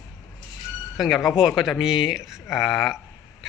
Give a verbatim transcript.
เครื่องหยอดข้าวโพดก็จะมีอ่า